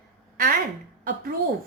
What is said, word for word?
and approve